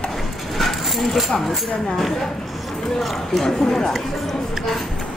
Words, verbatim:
이게 안 먹으라냐? 이게 콩이라.